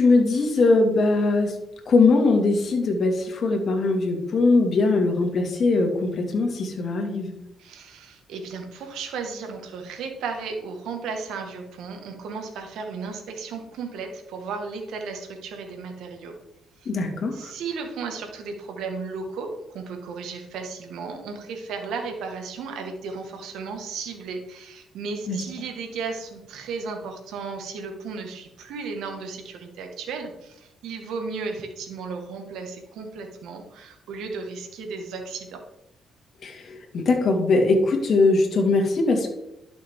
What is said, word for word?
Je me dise, heu, bah, comment on décide, bah, s'il faut réparer un vieux pont ou bien le remplacer, heu, complètement si cela arrive? Eh bien, pour choisir entre réparer ou remplacer un vieux pont, on commence par faire une inspection complète pour voir l'état de la structure et des matériaux. D'accord. Si le pont a surtout des problèmes locaux qu'on peut corriger facilement, on préfère la réparation avec des renforcements ciblés. Mais si les D'accord. dégâts sont très importants ou si le pont ne suit plus les normes de sécurité actuelles, il vaut mieux effectivement le remplacer complètement au lieu de risquer des accidents. D'accord, beh, écoute, heu, je te remercie parce